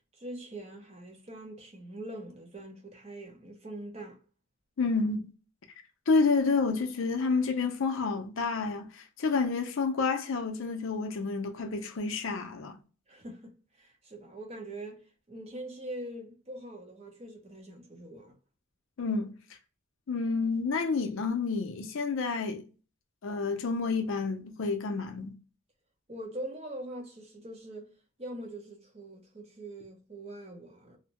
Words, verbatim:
之前还算挺冷的，虽然出太阳，风大。嗯，对对对，我就觉得他们这边风好大呀，就感觉风刮起来，我真的觉得我整个人都快被吹傻了。是吧？我感觉，嗯，天气不好的话，确实不太想出去玩儿。嗯嗯，那你呢？你现在呃周末一般会干嘛呢？我周末的话，其实就是要么就是出出去户外玩儿。